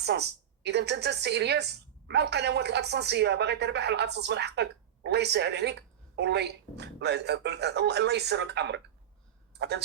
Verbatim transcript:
ادسنس. اذا انت انت السي الياس مع القنوات الادسنسيه باغي تربح الادسنس من حقك، الله يسهل عليك والله الله الله يسر لك امرك.